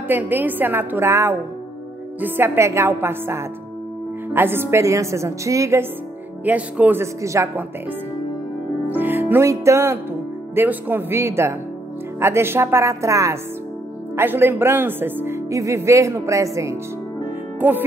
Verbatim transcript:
tendência natural de se apegar ao passado, às experiências antigas e às coisas que já acontecem. No entanto, Deus convida a deixar para trás as lembranças e viver no presente.